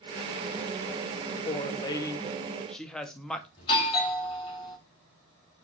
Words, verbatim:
Poor lady, she has my...